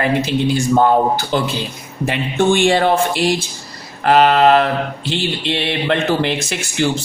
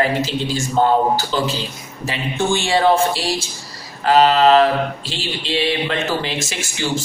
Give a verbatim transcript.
anything in his mouth. Okay, then two year of age, uh, he able to make six cubes